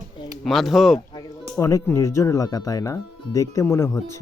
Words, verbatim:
মাধব, অনেক নির্জন এলাকা তাই না? দেখতে মনে হচ্ছে।